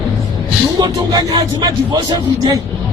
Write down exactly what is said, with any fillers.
Mungu tunganya hati divorce every day.